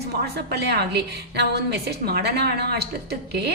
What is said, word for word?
ವಾಟ್ಸಪ್ಪಲ್ಲೇ ಆಗಲಿ ನಾವು ಒಂದು ಮೆಸೇಜ್ ಮಾಡೋಣ ಅನ್ನೋ ಅಷ್ಟೊತ್ತಕ್ಕೆ